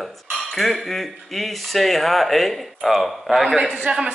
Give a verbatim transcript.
Q U I C H E. Oh. Nou, ik weet te zeggen